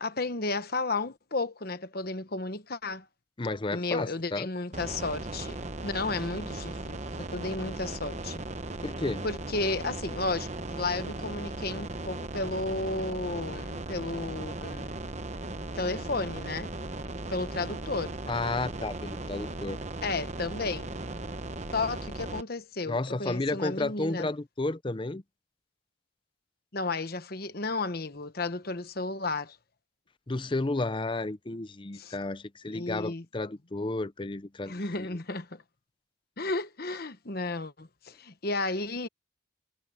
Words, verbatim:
aprender a falar um pouco, né, para poder me comunicar. Mas não é Meu, fácil, eu tá? dei muita sorte. Não, é muito difícil. Eu dei muita sorte. Por quê? Porque, assim, lógico, lá eu me comuniquei um pouco pelo, pelo telefone, né? Pelo tradutor. Ah, tá, pelo tradutor. É, também. Só que o que aconteceu? Nossa, Eu a família conheci uma contratou um menina. tradutor também? Não, aí já fui. Não, amigo, tradutor do celular. Do celular, entendi, tá. Eu achei que você ligava pro E. tradutor pra ele vir traduzir. Não. E aí,